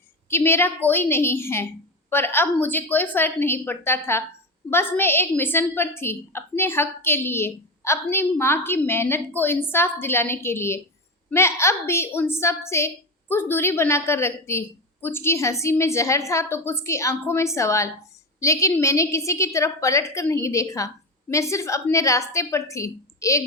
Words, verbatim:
कि मेरा कोई नहीं है, पर अब मुझे कोई फ़र्क नहीं पड़ता था। बस मैं एक मिशन पर थी, अपने हक के लिए, अपनी माँ की मेहनत को इंसाफ दिलाने के लिए। मैं अब भी उन सब से कुछ दूरी बनाकर रखती। कुछ की हंसी में जहर था तो कुछ की आंखों में सवाल, लेकिन मैंने किसी की तरफ पलट कर नहीं देखा। मैं सिर्फ अपने रास्ते पर थी। एक